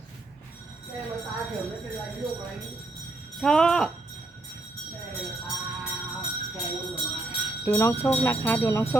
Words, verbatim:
แม่มาตาเถอะไม่เป็นไรลูกอะไรโชคแม่มาตาแกงมาดูน้องโชคนะคะดูน้องโชค